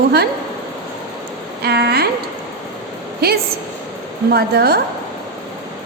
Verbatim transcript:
Rohan and his mother